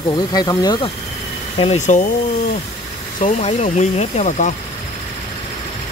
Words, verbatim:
Của cái khay thăm nhớt á. Em này số số máy là nguyên hết nha bà con.